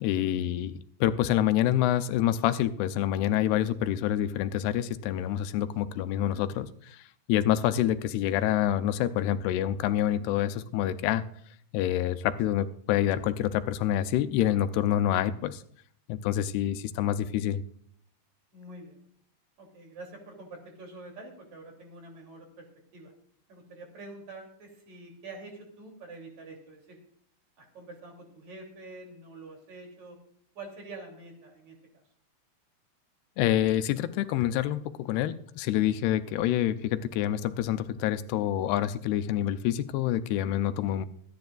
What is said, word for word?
Y pero, pues, en la mañana es más es más fácil, pues, en la mañana hay varios supervisores de diferentes áreas y terminamos haciendo como que lo mismo nosotros. Y es más fácil de que si llegara, no sé, por ejemplo, llega un camión y todo eso, es como de que, ah, eh, rápido me puede ayudar cualquier otra persona y así, y en el nocturno no hay, pues. Entonces sí sí está más difícil. Muy bien. Ok, gracias por compartir todos esos detalles porque ahora tengo una mejor perspectiva. Me gustaría preguntarte si, ¿qué has hecho tú para evitar esto? Es decir, ¿has conversado con tu jefe? ¿No lo has hecho? ¿Cuál sería la meta en este caso? Eh, sí traté de convencerlo un poco con él. Sí le dije de que: "Oye, fíjate que ya me está empezando a afectar esto", ahora sí que le dije a nivel físico, de que ya me noto mu